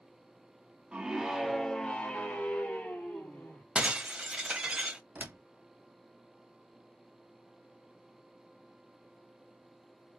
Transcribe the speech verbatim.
(no speech)